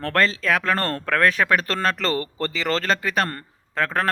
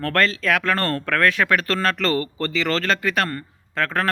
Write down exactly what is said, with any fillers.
mobile యాప్లను ప్రవేశపెడుతున్నట్లు కొద్ది రోజుల క్రితం ప్రకటన